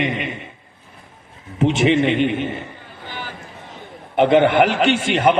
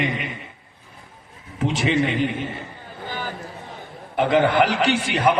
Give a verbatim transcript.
बुझे नहीं। अगर हल्की सी हवा